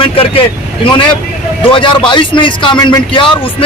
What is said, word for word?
करके इन्होंने दो हज़ार बाईस में इसका अमेंडमेंट किया और उसमें